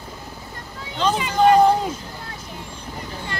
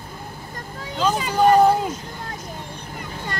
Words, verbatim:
Không